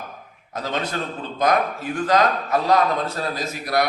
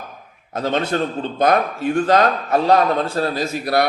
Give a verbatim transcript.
அந்த மனுஷனுக்கு கொடுப்பான். இதுதான் அல்லாஹ் அந்த மனுஷனை நேசிக்கிறான்.